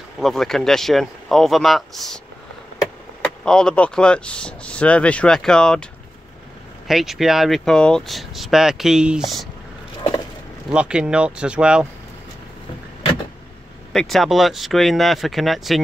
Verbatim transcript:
lovely condition. Overmats, all the booklets, service record, H P I report, spare keys, locking nuts as well. Big tablet screen there for connecting